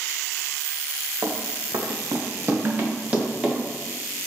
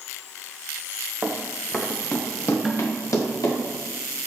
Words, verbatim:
(no speech)